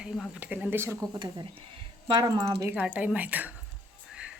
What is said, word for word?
Time ಆಗಿಬಿಟ್ಟಿದೆ. ನಂದೇಶ್ವರಕ್ಕೆ ಹೋಗ್ತಾ ಇದ್ದಾರೆ. ಬಾರಮ್ಮ ಬೇಗ ಟೈಮ್ ಆಯಿತು.